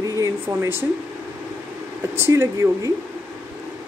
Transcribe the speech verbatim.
ये इन्फॉर्मेशन अच्छी लगी होगी